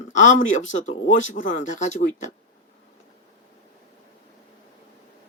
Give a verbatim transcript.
아무리 없어도 오십 퍼센트는 다 가지고 있다.